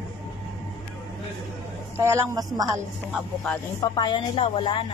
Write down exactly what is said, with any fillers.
Kaya lang mas mahal itong avocado. Yung papaya nila, wala na.